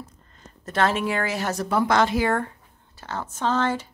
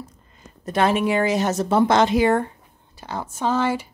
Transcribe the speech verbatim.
The dining area has a bump out here to outside.